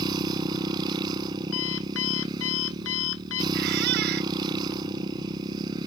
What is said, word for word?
(no speech)